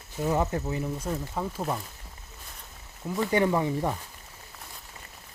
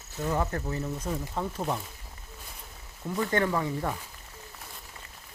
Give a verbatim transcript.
저 앞에 보이는 것은 황토방, 꿈불 떼는 방입니다.